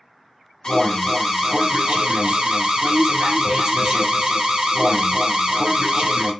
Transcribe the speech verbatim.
Warning. Corporate Chino. Please engage the ship. Warning. Corporate Chino.